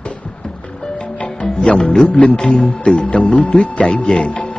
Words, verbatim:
Dòng nước linh thiêng từ trong núi tuyết chảy về,